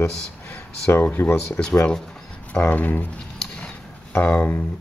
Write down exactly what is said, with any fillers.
this, so he was as well um, um,